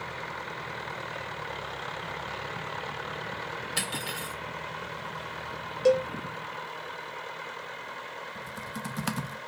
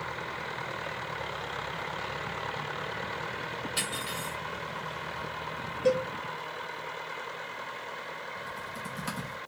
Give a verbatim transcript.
(no speech)